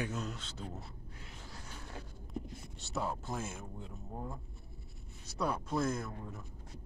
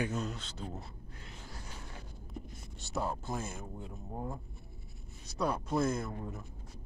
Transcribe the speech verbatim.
Stop playing with him, boy. Stop playing with him.